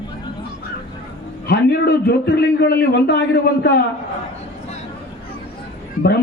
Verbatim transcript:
ಹನ್ನೆರಡು ಜ್ಯೋತಿರ್ಲಿಂಗಗಳಲ್ಲಿ ಒಂದಾಗಿರುವಂತ ಬ್ರಹ್ಮ